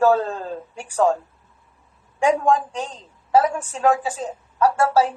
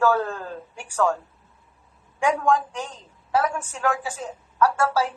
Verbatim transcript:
Idol Dixon. Then one day, talagang si Lord kasi at that time,